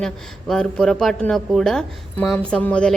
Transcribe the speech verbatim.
వారు పొరపాటున కూడా మాంసం మొదలైన